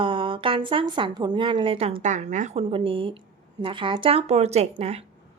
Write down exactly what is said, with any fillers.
การสร้างสรรค์ผลงานอะไรต่างๆนะคนคนนี้นะคะเจ้าโปรเจกต์นะ